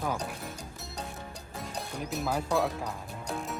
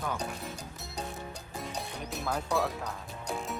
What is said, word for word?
ชอบฟิลิปปินส์ไม้ฟอกอากาศนะครับ